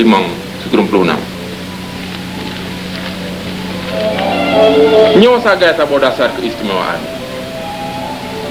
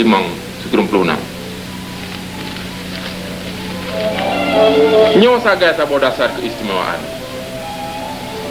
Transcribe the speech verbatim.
Limang sebelum puluh enam. Nyawa saga sabau dasar keistimewaan.